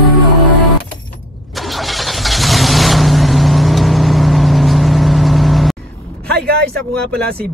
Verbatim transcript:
Hi guys! Ako nga pala si